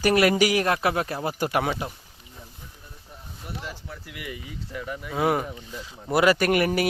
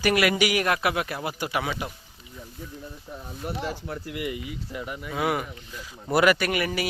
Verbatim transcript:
ತಿಂಗಳ ಎಂಡಿಗೆ ಹಾಕಬೇಕು ಯಾವತ್ತು ಟೊಮೆಟೊ. ಅಲ್ಲೊಂದು ಬ್ಯಾಚ್ ಮಾಡ್ತೀವಿ, ಈಗ ಸಡನ್ ಆಗಿ ಮೂರನೇ ತಿಂಗಳ ಎಂಡಿಂಗ್